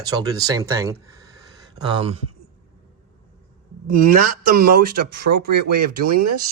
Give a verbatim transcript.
So I'll do the same thing. Um, not the most appropriate way of doing this.